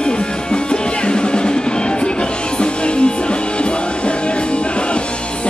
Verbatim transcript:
(no speech)